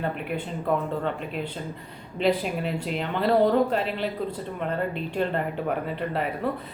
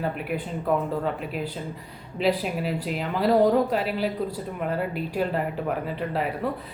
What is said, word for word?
Application, contour application, blush എങ്ങനെയും ചെയ്യാം, അങ്ങനെ ഓരോ കാര്യങ്ങളെക്കുറിച്ചിട്ടും വളരെ ഡീറ്റെയിൽഡ് ആയിട്ട് പറഞ്ഞിട്ടുണ്ടായിരുന്നു.